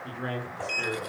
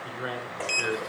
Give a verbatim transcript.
He drank. Cheers.